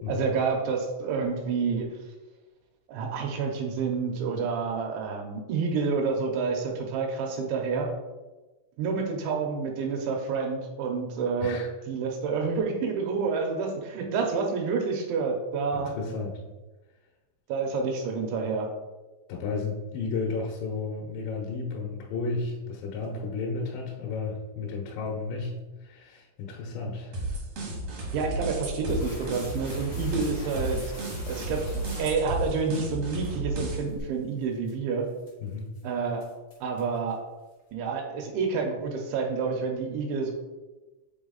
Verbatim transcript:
Also egal, ob das irgendwie äh, Eichhörnchen sind oder ähm, Igel oder so, da ist er total krass hinterher. Nur mit den Tauben, mit denen ist er Friend und äh, die lässt er irgendwie in Ruhe. Also das, das, was mich wirklich stört, da, Interessant. da ist er nicht so hinterher. Dabei sind Igel doch so mega lieb und ruhig, dass er da ein Problem mit hat, aber mit den Tauben nicht. Interessant. Ja, ich glaube, er versteht das nicht so ganz. Ne? So ein Igel ist halt. Also ich glaube, er hat natürlich nicht so ein niedliches Empfinden für einen Igel wie wir. Mhm. Äh, aber ja, ist eh kein gutes Zeichen, glaube ich, wenn die Igel